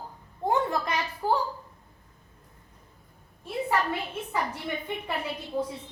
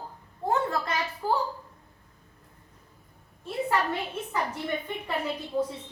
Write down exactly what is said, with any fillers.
उन वोकैब्स को इन सब में इस सब्जी में फिट करने की कोशिश